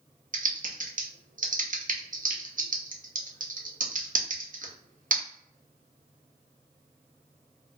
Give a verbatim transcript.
(no speech)